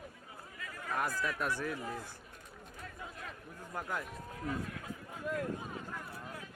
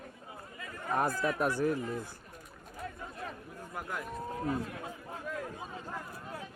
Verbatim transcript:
Azitatazeli lezi. Hum.